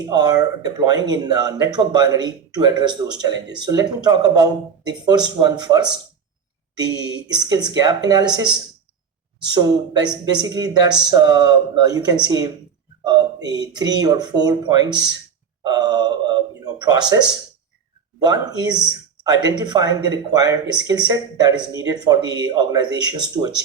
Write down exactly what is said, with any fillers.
are deploying in uh, network binary to address those challenges. So let me talk about the first one first, the skills gap analysis. So basically that's, uh, uh, you can see uh, a three or four points, uh, uh, you know, process. One is identifying the required skill set that is needed for the organizations to achieve